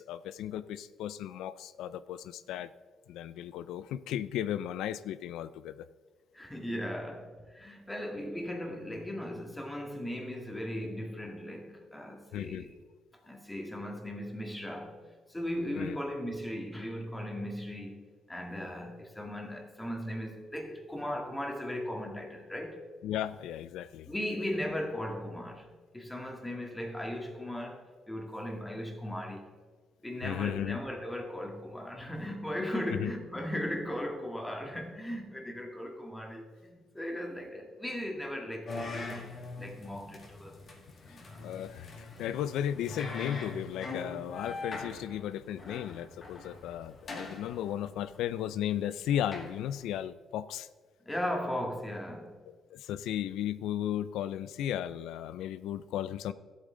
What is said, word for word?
Uh, if a single pers- person mocks other person's dad, then we'll go to gi- give him a nice beating altogether. Yeah. Well, we, we kind of like, you know, s- someone's name is very different. Like, uh, say, uh, say someone's name is Mishra. So we, we would call him Misri. We would call him Misri. And uh, if someone uh, someone's name is like Kumar, Kumar is a very common title, right? Yeah, yeah, exactly. We we never called Kumar. If someone's name is like Ayush Kumar, we would call him Ayush Kumari. We never, never, ever called Kumar. why would why would you call Kumar when you could call Kumari? So it was like that. We never like like mocked it to a uh, that was very decent name to give. Like uh, our friends used to give a different name. Like suppose if uh, I remember one of my friend was named as Sial. You know, Sial Fox. yeah fox yeah. So see, we, we would call him Sial. Uh, maybe we would call him some.